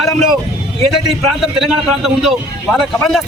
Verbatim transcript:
ఏదైతే ఈ ప్రాంతం తెలంగాణ ప్రాంతం ఉందో వాళ్ళ కబంధ